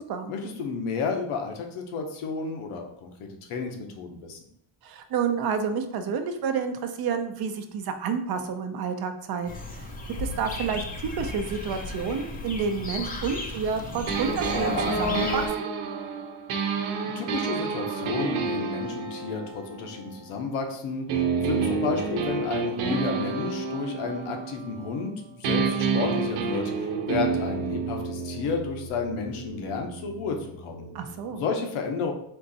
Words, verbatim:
Super. Möchtest du mehr über Alltagssituationen oder konkrete Trainingsmethoden wissen? Nun, also mich persönlich würde interessieren, wie sich diese Anpassung im Alltag zeigt. Gibt es da vielleicht typische Situationen, in denen Mensch und Tier trotz Unterschieden zusammenwachsen? Typische Situationen, in denen Mensch und Tier trotz Unterschieden zusammenwachsen, sind zum Beispiel, wenn ein ruhiger Mensch durch einen aktiven Hund selbst sportlicher wird, während ein lebhaftes Tier durch seinen Menschen lernt, zur Ruhe zu kommen. Ach so. Solche Veränderungen